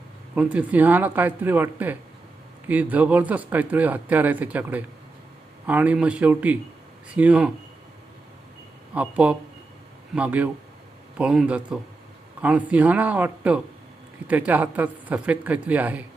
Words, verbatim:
पण ती सिंहाला काहीतरी वाटतंय की जबरदस्त काहीतरी हत्यार आहे त्याच्याकडे, आणि मग शेवटी सिंह आपोआप मागे पळून जातो, कारण सिंहाला वाटतं की त्याच्या हातात सफेद काहीतरी आहे.